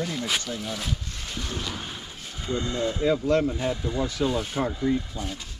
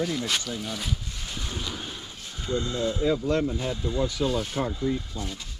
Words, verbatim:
ready mix thing on it. When uh, Ev Lemon had the Wasilla concrete plant.